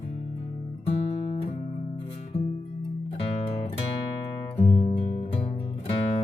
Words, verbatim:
(no speech)